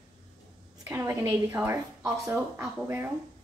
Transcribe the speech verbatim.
It's kind of like a navy color. Also, apple barrel.